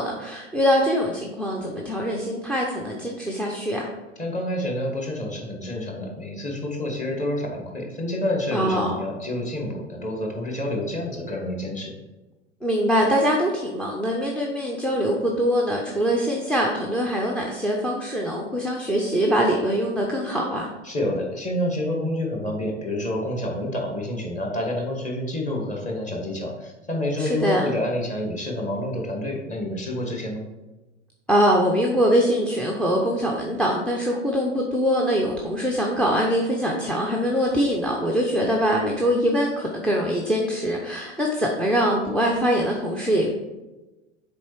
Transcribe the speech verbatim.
遇到这种情况，怎么调整心态才能坚持下去啊？但刚开始呢，不顺手是很正常的，每次出错其实都是反馈，分阶段设流程目哦，标，记录进步，那多和同事交流，这样子更容易坚持。明白，大家都挺忙的，面对面交流不多的，除了线下，团队还有哪些方式能互相学习，把理论用得更好啊？是有的，线上协作工具很方便，比如说共享文档、微信群啊，大家能够随时记录和分享小技巧。像每周周会或是的，者案例墙也适合忙碌的团队。那你们试过这些吗？啊，我们用过微信群和共享文档，但是互动不多。那有同事想搞案例分享墙，还没落地呢。我就觉得吧，每周一问可能更容易坚持。那怎么让不爱发言的同事也